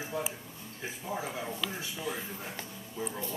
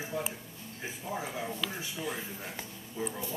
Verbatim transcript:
Budget. It's part of our winter storage event, where we're